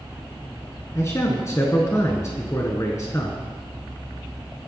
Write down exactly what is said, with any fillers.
I shouted several times before the rain stopped.